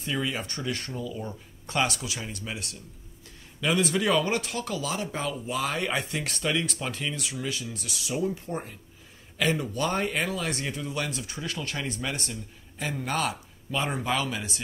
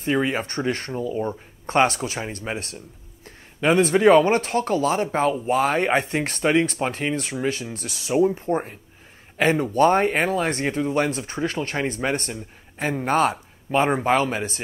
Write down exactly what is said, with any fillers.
theory of traditional or classical Chinese medicine. Now in this video, I want to talk a lot about why I think studying spontaneous remissions is so important, and why analyzing it through the lens of traditional Chinese medicine and not modern biomedicine